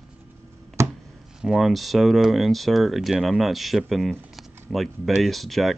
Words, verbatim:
Juan Soto insert. Again, I'm not shipping like base Jack